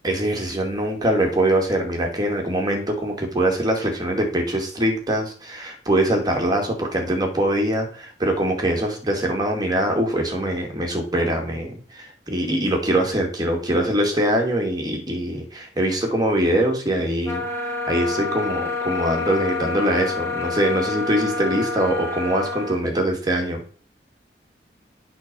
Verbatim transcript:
Ese ejercicio nunca lo he podido hacer. Mira que en algún momento como que pude hacer las flexiones de pecho estrictas, pude saltar lazo porque antes no podía, pero como que eso de hacer una dominada, uff, eso me, me supera, me, y, y- y lo quiero hacer, quiero, quiero hacerlo este año y, y he visto como videos y ahí, ahí estoy como, como dándole, dándole a eso. No sé, no sé si tú hiciste lista o, o cómo vas con tus metas de este año.